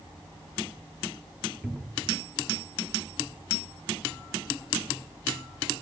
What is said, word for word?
(no speech)